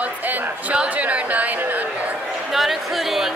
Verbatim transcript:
And children are nine and under. Not including